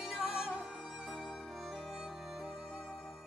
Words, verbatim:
(no speech)